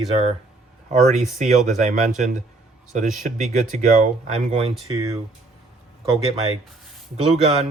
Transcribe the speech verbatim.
These are already sealed, as I mentioned, so this should be good to go. I'm going to go get my glue gun